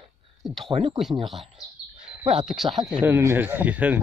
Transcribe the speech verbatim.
الدخان كيف نغال ويعطيك صحة.